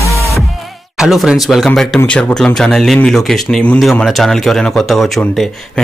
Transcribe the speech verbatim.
Hello friends, welcome back to mixer పొట్లం channel. నేను మీ లోకేష్ని. ముందుగా మన ఛానల్కి ఎవరైనా కొత్తగా వచ్చి ఉంటే